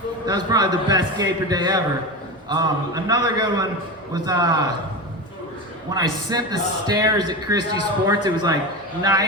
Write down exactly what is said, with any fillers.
That was probably the best Gaper day ever. Um, another good one was uh, when I sent the stairs at Christie Sports. It was like nine.